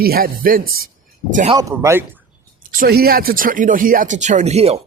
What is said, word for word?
he had Vince to help him, right? So he had to turn, you know, he had to turn heel.